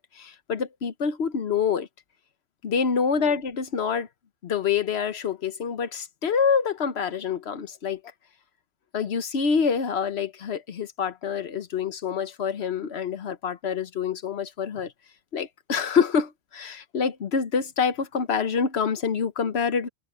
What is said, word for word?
but the people who know it, they know that it is not the way they are showcasing, but still the comparison comes. Like, uh, you see, uh, like her, his partner is doing so much for him and her partner is doing so much for her, like like this this type of comparison comes and you compare it.